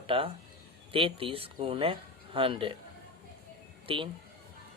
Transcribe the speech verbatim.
बटा तैंतीस गुने हंड्रेड तीन